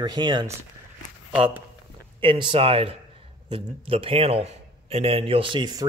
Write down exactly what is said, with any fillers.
your hands up inside the, the panel, and then you'll see three